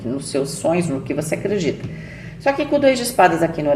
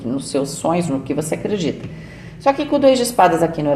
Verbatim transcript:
nos seus sonhos, no que você acredita. Só que com o dois de espadas aqui no